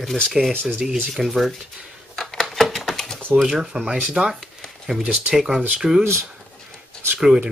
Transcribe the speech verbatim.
In this case is the Easy Convert closure from IcyDock, and we just take one of the screws, screw it in